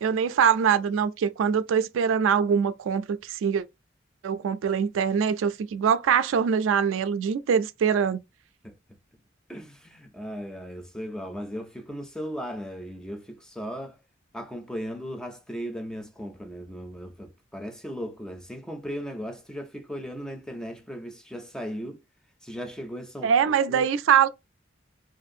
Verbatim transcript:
Eu nem falo nada, não, porque quando eu tô esperando alguma compra que sim, eu eu compro pela internet, eu fico igual cachorro na janela o dia inteiro esperando. Ai, ai, eu sou igual, mas eu fico no celular, né? Hoje em dia eu fico só acompanhando o rastreio das minhas compras, né? No- eu- eu- Parece louco, né? Sem comprei o negócio, tu já fica olhando na internet pra ver se já saiu, se já chegou em São É, mas Paulo. daí fala.